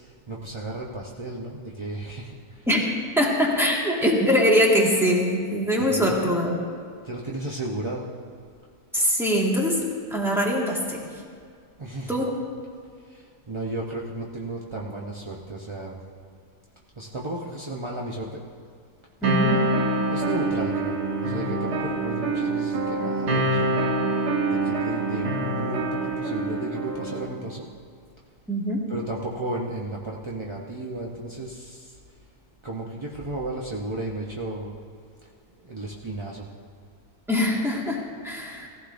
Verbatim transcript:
No, pues agarra el pastel, ¿no? De que Yo creería que sí. Soy muy suertuda. ya lo tienes asegurado. Sí, entonces agarraría un pastel. ¿Tú? No, yo creo que no tengo tan buena suerte, o sea, o sea, tampoco creo que sea mala mi suerte. Ujú. Es neutral, creo. O sea, que tampoco recuerdo muchas veces de que, ah, de que de, de muy poca posibilidad de que me pasara, me pasó. Ujú. Pero tampoco en, en la parte negativa, entonces, como que yo creo que me voy a la segura y me echo el espinazo.